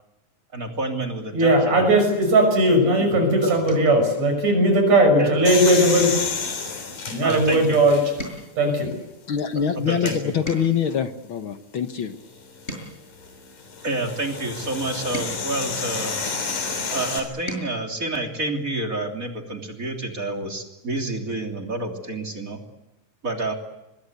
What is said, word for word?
an appointment with the judge. Yeah, I guess it's up to you. Now you can pick somebody else. Like keep me the guy with a lady. Thank you. Thank you. Yeah, thank you so much. Uh, well, uh, uh, I think uh, since I came here, I've never contributed. I was busy doing a lot of things, you know. But uh,